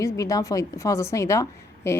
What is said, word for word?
birden fazla sayıda